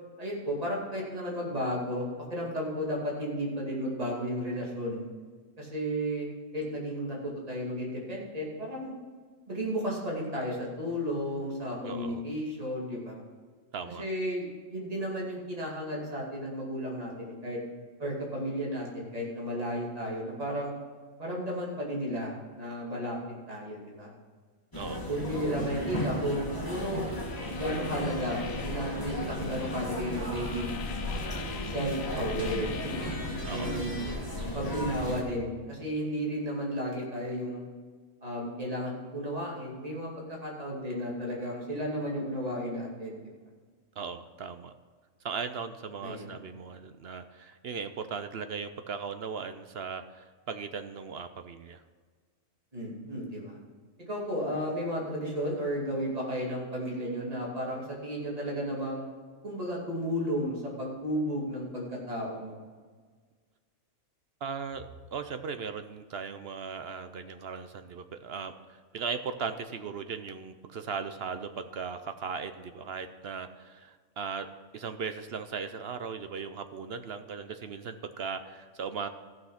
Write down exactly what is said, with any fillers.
Ayun po, parang kahit na magbago, pakiramdam ko dapat hindi pa din magbago yung relasyon. Kasi kahit naging natuto tayong maging independent, parang maging bukas pa rin tayo sa tulong, sa Oo. communication, 'di ba? Kasi Tama. hindi naman yung hinahangad sa'tin ng magulang natin, eh, kahit or kapamilya natin kahit na malayo tayo na parang maramdaman pa din nila na malapit tayo, 'di ba? Oo. Kung hindi nila makikita kung siguro gaano kahalaga na gaano kahalaga yung magiging self-aware, Oo. yung pag-unawa din. Kasi hindi rin naman lagi tayo yung, um, kailangan unawain. May mga pagkakataon din na talagang sila naman yung unawain natin, 'di ba? Oo, tama. Sang-ayon ako sa mga Ayun. sinabi mo ano, na yun nga importante talaga yung pagkakaunawaan sa pagitan nung, ah, pamilya. Mm, 'di ba? Ikaw po, ah, may mga tradisyon or gawi ba kayo ng pamilya niyo na parang sa tingin niyo talaga namang kumbaga tumulong sa paghubog ng pagkatao niyo? Ah, oo siyempre meron tayong mga, ah, ganyang karanasan 'di ba, pe ah, pinakaimportante siguro diyan yung pagsasalo-salo pagka kakain 'di ba, kahit na, ah, isang beses lang sa isang araw 'di ba, yung hapunan lang gano'n. Kasi minsan pagka sa uma